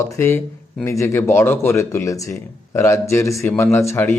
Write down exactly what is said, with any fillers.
পথে নিজেকে বড় করে তুলেছি। রাজ্যের সীমানা ছাড়িয়ে